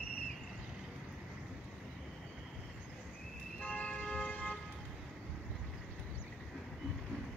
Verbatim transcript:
(no speech)